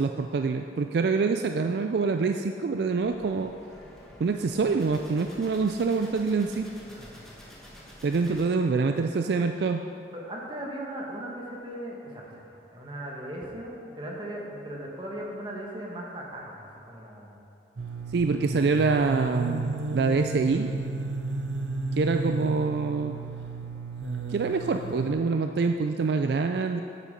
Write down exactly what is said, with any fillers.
los portátiles, porque ahora creo que sacaron algo para la Play cinco, pero de nuevo es como un accesorio, no es como una consola portátil en sí. Deberían tratar de volver a meterse a ese mercado. Antes había una, una P S P, o sea, una D S, pero, antes había, pero después había como una D S más bacana. Sí, porque salió la, la D S i, que era como... que era mejor, porque tenía como una pantalla un poquito más grande.